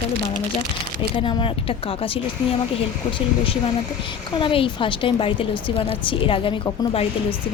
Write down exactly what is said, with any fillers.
চলো বানানো যাক। এখানে আমার একটা কাকা ছিল, তিনি আমাকে হেল্প করছিল লস্যি বানাতে, কারণ আমি এই ফার্স্ট টাইম বাড়িতে লস্যি বানাচ্ছি। এর আগে আমি কখনো বাড়িতে লস্যি